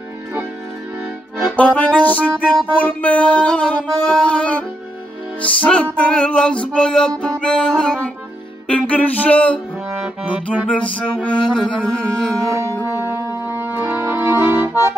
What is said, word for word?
A venit și timpul meu să te las, băiatul meu, îngrija lui Dumnezeu.